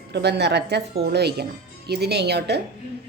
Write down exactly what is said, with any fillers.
കൃപ നിറച്ച സ്പൂൺ വയ്ക്കണം. ഇതിനെ ഇങ്ങോട്ട്